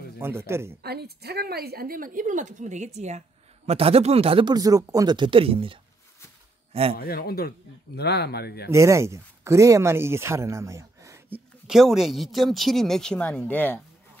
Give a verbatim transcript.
온도 떨어집니다. 아니 차각막이 안 되면 이불만 덮으면 되겠지, 야. 뭐 다 덮으면 다 덮을수록 온도 더 떨어집니다. 예. 아, 얘는 온도를 늘어나란 말이지. 내려야 돼요. 그래야만 이게 살아남아요. 겨울에 이 점 칠이 맥시멈인데